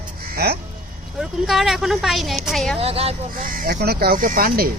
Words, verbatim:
হ্যাঁ ওরকম কাউকে এখনো পাই নাই ভাইয়া এখনো কাউকে পাননি